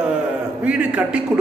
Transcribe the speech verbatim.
வீடு கட்டி